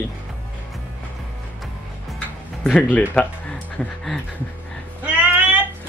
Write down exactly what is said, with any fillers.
Glitak.